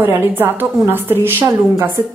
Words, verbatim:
Ho realizzato una striscia lunga settanta